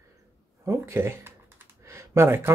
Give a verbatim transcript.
Okay. Már egy